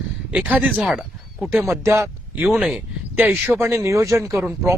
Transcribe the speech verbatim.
एखादी झाड कुठे मध्यात येऊ नये त्या हिशोबाने नियोजन करून